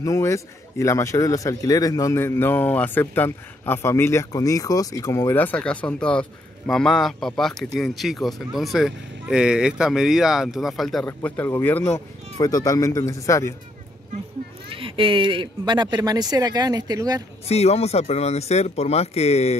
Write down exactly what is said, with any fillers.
nubes y la mayoría de los alquileres no, no aceptan a familias con hijos, y como verás acá son todas mamás, papás que tienen chicos. Entonces eh, esta medida, ante una falta de respuesta del gobierno, fue totalmente necesaria. Uh-huh. eh, ¿Van a permanecer acá en este lugar? Sí, vamos a permanecer, por más que